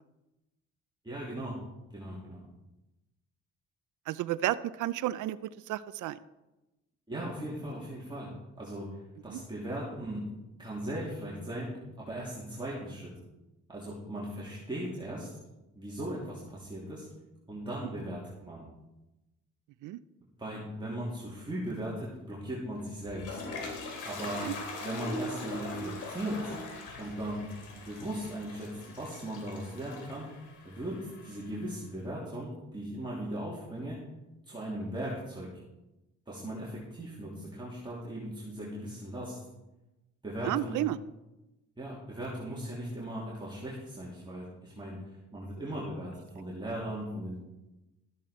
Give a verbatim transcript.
Ja, genau, genau, genau. Also, bewerten kann schon eine gute Sache sein. Ja, auf jeden Fall, auf jeden Fall. Also, Mhm. das Bewerten kann sehr hilfreich sein, aber erst im zweiten Schritt. Also, man versteht erst, wieso etwas passiert ist und dann bewertet man. Mhm. Weil wenn man zu früh bewertet, blockiert man sich selbst. Aber wenn man erst mal reflektiert und dann bewusst einschätzt, was man daraus lernen kann, wird diese gewisse Bewertung, die ich immer wieder aufbringe, zu einem Werkzeug, das man effektiv nutzen kann, statt eben zu dieser gewissen Last. Ja, Bewertung prima. ja, Bewertung muss ja nicht immer etwas Schlechtes sein. Ich wei ich meine, man wird immer bewertet von den Lehrern, von den